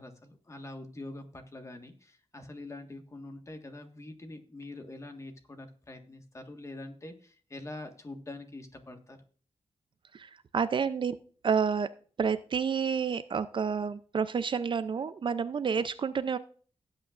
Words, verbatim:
అసలు. అలా ఉద్యోగం పట్ల గాని, అసలు ఇలాంటివి కొన్ని ఉంటాయి కదా! వీటిని మీరు ఎలా నేర్చుకోవడానికి ప్రయత్నిస్తారు? లేదంటే ఎలా చూడ్డానికి ఇష్టపడతారు? అదే అండి. ఆహ్, ప్రతీ ఒక ప్రొఫెషన్‌లోనూ మనము నేర్చుకుంటూనే